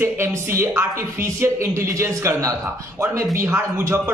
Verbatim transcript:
से MCA artificial intelligence करना था और मैं बिहार मुजफ्फरपुर